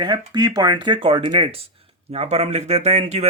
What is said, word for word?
हैं P point के coordinates. यहाँ पर हम लिख देते हैं इनकी